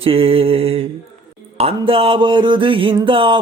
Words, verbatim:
அந்தா வருது இந்தா